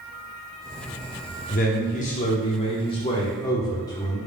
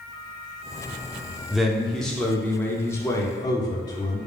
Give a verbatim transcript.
Then he slowly made his way over to an